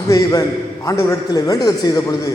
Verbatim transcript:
இவன் ஆண்டவரிடத்தில் வேண்டுதல் செய்த பொழுது